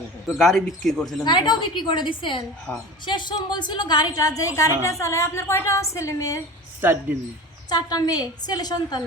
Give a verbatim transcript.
তো গাড়ি বিক্রি করছিলেন, গাড়িটাও বিক্রি করে দিবেন? হ্যাঁ। শেষ সম বলছিল গাড়িটা যে গাড়িটা চালায় আপনার কয়টা ছেলে মেয়ে? চার দিন। চারটা মেয়ে, ছেলে সন্তান।